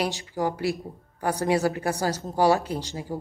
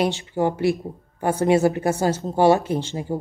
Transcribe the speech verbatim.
Porque eu aplico, faço minhas aplicações com cola quente, né? Que eu